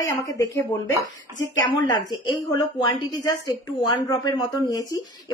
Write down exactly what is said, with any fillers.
আমাকে দেখে বলবে যে কেমন লাগছে। এই হলো কোয়ান্টিটি, জাস্ট একটু ওয়ান ড্রপের মতো নিয়েছি।